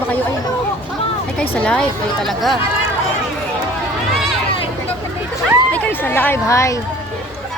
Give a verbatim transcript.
Kayo ay ay kayo sa live, kayo talaga. Ay kayo sa live, hi.